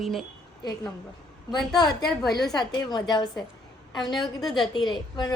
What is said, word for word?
એક નંબર. મને તો અત્યારે ભલું સાથે મજા આવશે. એમને એવું કીધું જતી રહી પણ